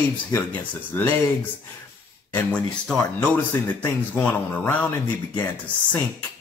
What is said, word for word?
waves hit against his legs. And when he started noticing the things going on around him, he began to sink.